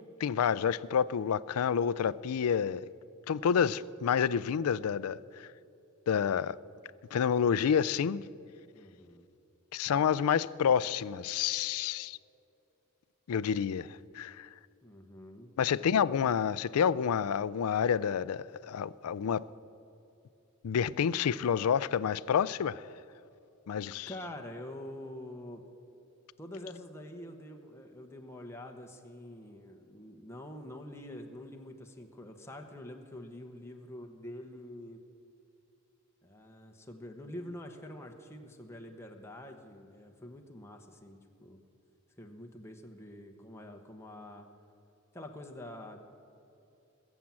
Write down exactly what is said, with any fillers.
Tem vários, acho que o próprio Lacan, logoterapia, são todas mais advindas da, da, da fenomenologia, sim, que são as mais próximas, eu diria. Uhum. Mas você tem alguma, você tem alguma, alguma área, da, da, alguma vertente filosófica mais próxima? Mais... Cara, eu... Todas essas daí eu dei, eu dei uma olhada, assim... Não, não, li, não li muito, assim... Sartre, eu lembro que eu li o livro dele... Uh, sobre... No livro não, acho que era um artigo sobre a liberdade. É, foi muito massa, assim, tipo... Escrevi muito bem sobre como a... Como a aquela coisa da...